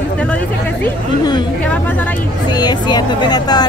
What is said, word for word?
¿Usted lo dice que sí? Uh-huh. ¿Qué va a pasar ahí? Sí, es cierto, tiene toda